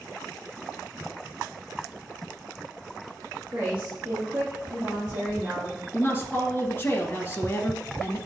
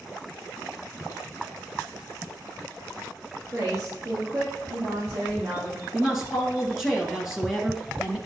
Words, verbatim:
Grace, you're quick, you know, and very young. You must follow the trail, howsoever, and